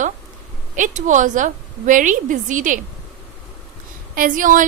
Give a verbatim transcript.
It was a very busy day. As you all